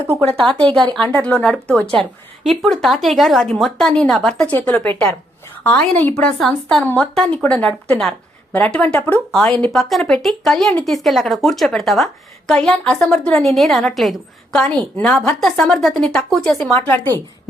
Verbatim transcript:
కూడా తాతయ్య గారి అండర్లో నడుపుతూ వచ్చారు. ఇప్పుడు తాతయ్య గారు అది మొత్తాన్ని నా భర్త చేతిలో పెట్టారు. ఆయన ఇప్పుడు ఆ సంస్థానం మొత్తాన్ని కూడా నడుపుతున్నారు. మరి అటువంటప్పుడు ఆయన్ని పక్కన పెట్టి కళ్యాణ్ని తీసుకెళ్లి అక్కడ కూర్చోపెడతావా? కళ్యాణ్ అసమర్థుడని నేను అనట్లేదు, కానీ నా భర్త సమర్థతని తక్కువ చేసి మాట్లాడితే